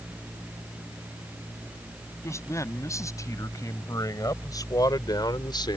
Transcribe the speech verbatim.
Just then, Missus Teeter came hurrying up and squatted down in the sand.